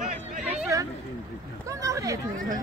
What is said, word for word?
Kom nog dit.